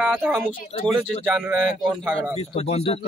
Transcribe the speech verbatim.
था, हम थोड़े जान रहे हैं कौन भाग रहा है।